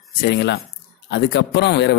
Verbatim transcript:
சரிங்களா. அதுக்கப்புறம் வேறு